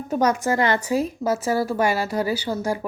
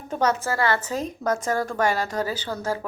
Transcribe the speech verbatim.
তো বাচ্চারা আছেই, বাচ্চারা তো বায়না ধরে সন্ধ্যার পর